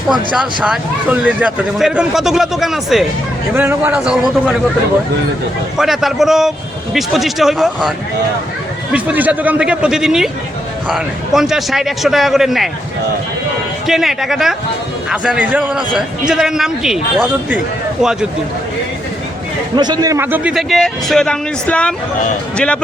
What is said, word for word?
পঞ্চাশ ষাট চল্লিশ এরকম কতগুলো দোকান আছে এবারে কয়টা অল্প দোকানে করতে কয়টা তারপরও বিশ পঁচিশটা হইব বিশ পঁচিশটা দোকান থেকে প্রতিদিনই পঞ্চাশ ষাট একশো টাকা করে নেয় কে নেয় টাকাটা আছে নিজের আছে নিজেদের নাম কি ওয়াজুদ্দিন ওয়াজুদ্দিন নরসিংদীর মাধবদী থেকে সৈয়দ আমিনুল ইসলাম জেলা